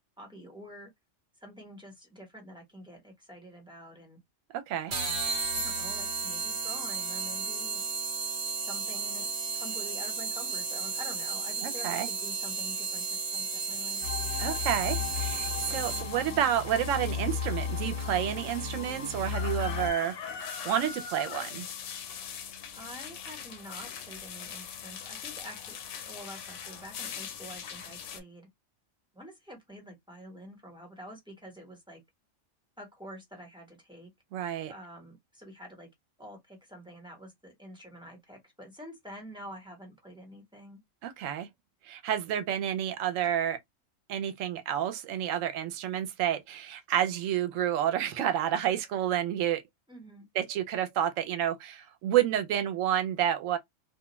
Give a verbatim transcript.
hobby or something just different that I can get excited about and Okay. I don't know, like maybe drawing or maybe something completely out of my comfort zone. I don't know. I just feel like I Okay. could do something different to spice up my life. Okay. So what about what about an instrument? Do you play any instruments or have you ever wanted to play one? I have not played any instruments. I think actually, well, that's not true. Back in high school, I think I played, I want to say I played like violin for a while, but that was because it was like a course that I had to take. Right. Um, so we had to like all pick something, and that was the instrument I picked. But since then, no, I haven't played anything. Okay. Has there been any other anything else, any other instruments that as you grew older and got out of high school and you Hmm. that you could have thought that, you know, wouldn't have been one that was